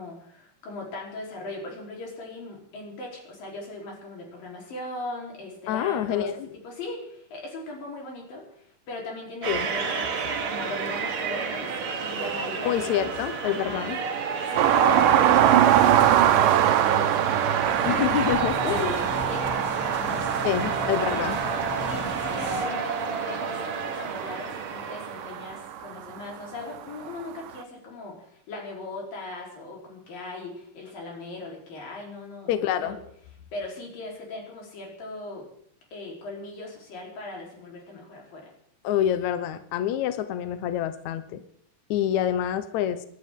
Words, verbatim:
como tanto desarrollo. Por ejemplo, yo estoy en, en tech, o sea, yo soy más como de programación, este, Ah, datos, ese genial. tipo. Sí, e- es un campo muy bonito, pero también tiene Sí, diferentes cosas como dominar las redes y muy analizar cierto, datos. es verdad. Sí, sí, sí, por eso como que me gusta mucho la parte de programación y programación. Sí, es verdad. Sí, sí, sí, porque como que eres, eres igual, así como te desempeñas con los demás. O sea, uno, uno nunca quiere ser como lamebotas o como que hay el salamero de que, ay, no, no, Sí, claro. esto. Pero sí tienes que tener como cierto eh, colmillo social para desenvolverte mejor afuera. Uy, es verdad. A mí eso también me falla bastante. Y además, pues